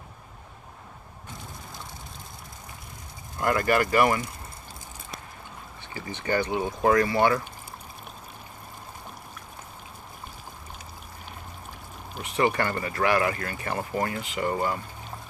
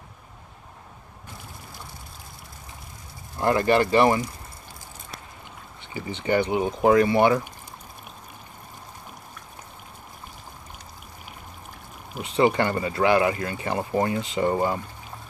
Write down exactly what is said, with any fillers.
Alright, I got it going. Let's give these guys a little aquarium water. We're still kind of in a drought out here in California, so um,